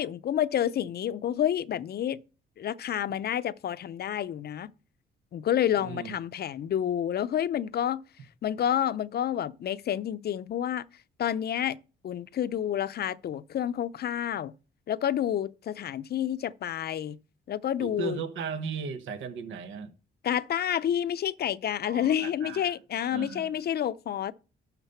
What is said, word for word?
อุ๋มก็มาเจอสิ่งนี้อุ๋มก็เฮ้ยแบบนี้ราคามันน่าจะพอทำได้อยู่นะอุ๋มก็เลยลองมาอืมทำแผนดูแล้วเฮ้ยมันก็มันก็มันก็แบบ make sense จริงๆเพราะว่าตอนเนี้ยอุ่นคือดูราคาตั๋วเครื่องคร่าวๆแล้วก็ดูสถานที่ที่จะไปแล้วก็ดู ตัวเครื่องคร่าวๆนี่สายการบินไหนอ่ะกาตาร์พี่ไม่ใช่ไก่กาอาราเล่ อ๋อกา ไม่ใช่ตาร์อ่าไม่ใช่อ่าไม่ใช่โลคอส